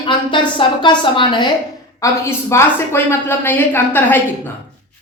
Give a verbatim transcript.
अंतर सबका समान है। अब इस बात से कोई मतलब नहीं है कि अंतर है कितना,